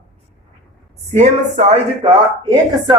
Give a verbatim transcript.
same size का एक साथ